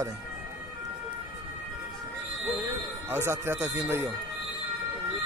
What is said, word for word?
Olha os atletas vindo aí, ó.